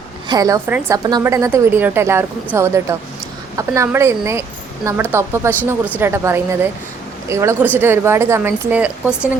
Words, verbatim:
Hello friends, അപ്പോൾ നമ്മുടെ ഇന്നത്തെ വീഡിയോയിലോട്ട് എല്ലാവർക്കും സ്വാഗതം കേട്ടോ. അപ്പോൾ നമ്മൾ ഇന്ന് നമ്മുടെ തൊപ്പ പശുവിനെ കുറിച്ചിട്ടാണ് പറയുന്നത്. ഇവളെ കുറിച്ചിട്ട് ഒരുപാട് കമൻസിൽ ക്വസ്റ്റ്യനും